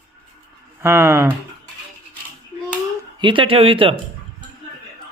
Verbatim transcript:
हां इथं ठेव इथं